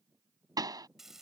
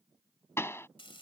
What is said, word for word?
(no speech)